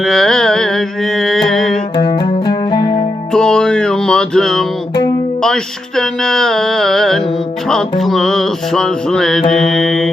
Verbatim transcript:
Duymadım aşk denen tatlı sözleri.